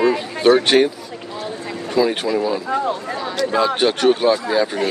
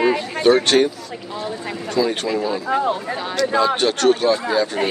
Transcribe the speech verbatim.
thirteenth, twenty twenty-one, about uh, two o'clock in the afternoon.